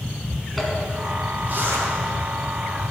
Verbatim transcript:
(no speech)